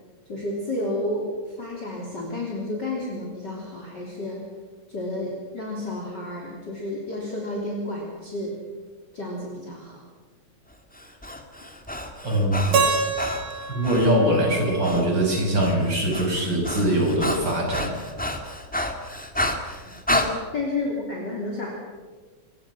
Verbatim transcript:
就是自由发展，想干什么就干什么比较好，还是觉得让小孩就是要受到一点管制，这样子比较好？嗯，如果要我来说的话，我觉得倾向于是就是自由的发展。但是我感觉很多小